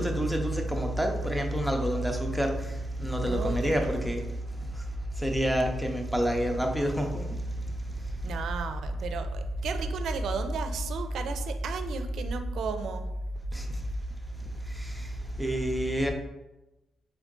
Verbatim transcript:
dulce, dulce, dulce como tal, por ejemplo, un algodón de azúcar no te lo comería porque sería que me empalague rápido. No, pero qué rico un algodón de azúcar, hace años que no como. Y